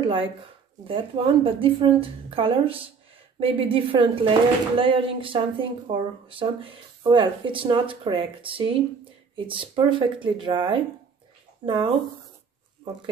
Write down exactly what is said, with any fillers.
like that one, but different colors, maybe different layer, layering something or some, well, it's not correct, see, it's perfectly dry now, okay.